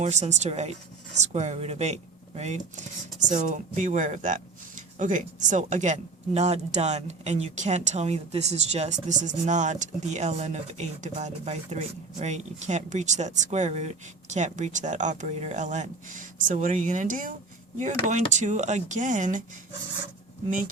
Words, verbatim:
more sense to write square root of eight, right? So beware of that. Okay, so again, not done, and you can't tell me that this is just, this is not the ln of eight divided by three, right? You can't breach that square root, you can't breach that operator ln. So what are you going to do? You're going to, again, make